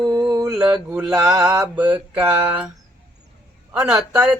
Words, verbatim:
ફૂલ ગુલાબ કા. અને અત્યારે